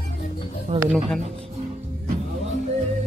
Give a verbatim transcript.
Wala din nuhan.